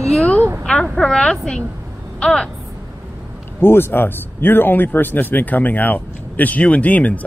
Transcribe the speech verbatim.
You are harassing us. Who is us? You're the only person that's been coming out. It's you and demons.